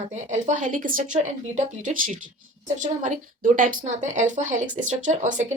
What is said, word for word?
आते हैं alpha हेलिक structure and beta pleated sheet. Structure हमारी दो टाइप्स में आते हैं, अल्फा हेलिक्स स्ट्रक्चर और सेकंड